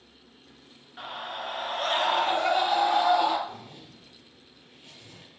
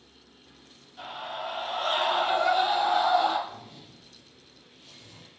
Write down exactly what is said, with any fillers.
(no speech)